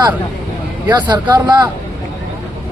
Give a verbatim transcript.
या सरकारला